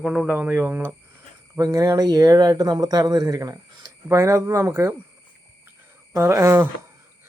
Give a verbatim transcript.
കൊണ്ടുണ്ടാകുന്ന യോഗങ്ങളും. അപ്പോൾ ഇങ്ങനെയാണ് ഏഴായിട്ട് നമ്മൾ തരംതിരിഞ്ഞിരിക്കുന്നത്. അപ്പോൾ അതിനകത്ത് നമുക്ക്